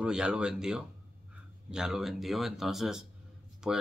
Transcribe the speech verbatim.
ya lo vendió, ya lo vendió, entonces